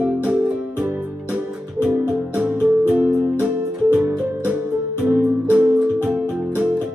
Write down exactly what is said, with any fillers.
(no speech)